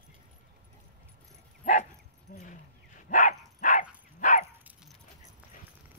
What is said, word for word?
(no speech)